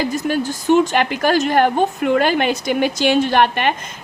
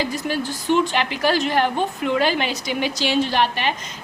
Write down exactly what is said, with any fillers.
जिसमें जो shoots apical जो है वो फ्लोरल मेरिस्टेम में चेंज हो जाता है।